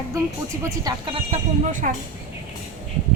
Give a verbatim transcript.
একদম কচি কচি টাটকা টাটকা কুমড়ো শাক।